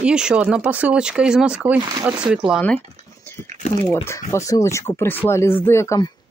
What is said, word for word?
Еще одна посылочка из Москвы от Светланы. Вот, посылочку прислали с деком.